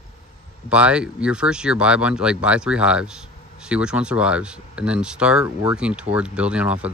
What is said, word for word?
buy your first year, buy a bunch, like buy three hives, see which one survives, and then start working towards building off of